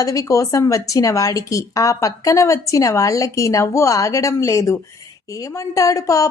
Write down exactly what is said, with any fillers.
పదవి కోసం వచ్చిన వాడికి ఆ పక్కన వచ్చిన వాళ్ళకి నవ్వు ఆగడం లేదు. ఏమంటాడు పాపం